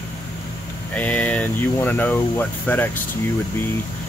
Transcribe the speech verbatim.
and you want to know what FedEx to you would be